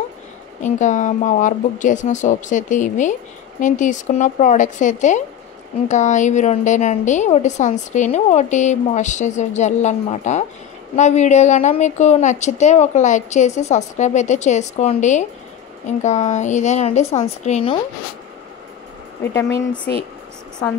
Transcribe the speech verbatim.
ఇంకా మా వారు బుక్ చేసిన సోప్స్ అయితే ఇవి. నేను తీసుకున్న ప్రోడక్ట్స్ అయితే ఇంకా ఇవి రెండేనండి. ఒకటి సన్ స్క్రీన్, ఒకటి మాయిశ్చరైజర్ జెల్ అనమాట. నా వీడియో కన్నా మీకు నచ్చితే ఒక లైక్ చేసి సబ్స్క్రైబ్ అయితే చేసుకోండి. ఇంకా ఇదేనండి sun screen, vitamin C sun